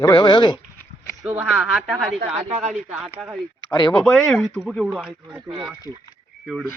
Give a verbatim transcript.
हे बघ हे बघ तो हाताखालीचा हाताखालीचा हाताखाली. अरे हे बघ तू बघ एवढं आहे एवढं